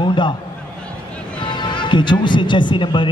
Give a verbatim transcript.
Muda. Okay, jauh saya jersey number